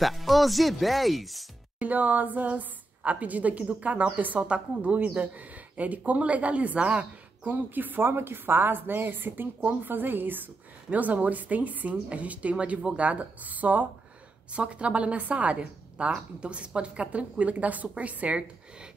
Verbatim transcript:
Alerta onze e dez. Maravilhosas, a pedido aqui do canal, o pessoal tá com dúvida é, de como legalizar, com que forma que faz, né? Se tem como fazer isso. Meus amores, tem sim. A gente tem uma advogada só, só que trabalha nessa área, tá? Então vocês podem ficar tranquila que dá super certo.